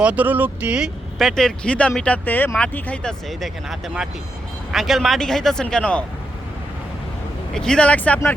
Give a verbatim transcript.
ভদ্রলোকটি পেটের খিদা মিটাতে মাটি খাইতেছে। এই দেখেন হাতে মাটি। আঙ্কেল মাটি খাইতেছেন কেন? খিদা লাগছে আপনার?